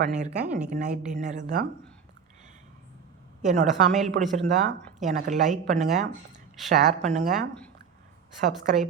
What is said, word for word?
பண்ணியிருக்கேன். இன்றைக்கி night dinner தான். என்னோடய சமையல் பிடிச்சிருந்தா எனக்கு லைக் பண்ணுங்கள், ஷேர் பண்ணுங்கள், சப்ஸ்கிரைப்